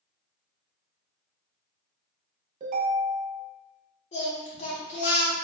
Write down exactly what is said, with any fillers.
Fifth class.